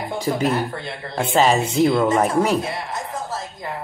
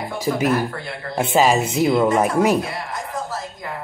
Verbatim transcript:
to be a size zero like me.